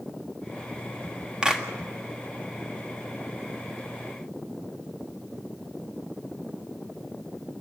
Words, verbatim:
(no speech)